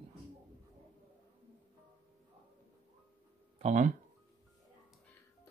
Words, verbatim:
Tamam.